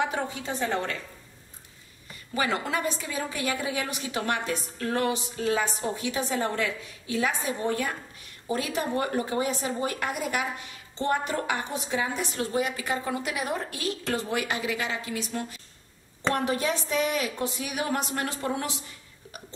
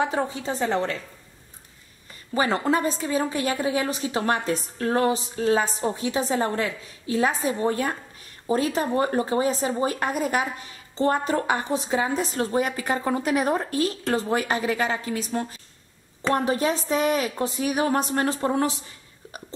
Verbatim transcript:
cuatro hojitas de laurel. Bueno, una vez que vieron que ya agregué los jitomates, los, las hojitas de laurel y la cebolla, ahorita voy, lo que voy a hacer, voy a agregar cuatro ajos grandes, los voy a picar con un tenedor y los voy a agregar aquí mismo. Cuando ya esté cocido más o menos por unos